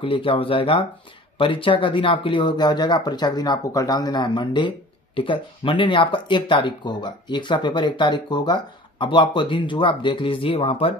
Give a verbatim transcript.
आपके लिए क्या हो जाएगा, परीक्षा का दिन आपके लिए हो क्या हो जाएगा, परीक्षा का दिन आपको कल डाल देना है मंडे, ठीक है। मंडे नहीं, आपका एक तारीख को होगा, एक सा पेपर एक तारीख को होगा। अब वो आपको दिन जो है आप देख लीजिए वहां पर,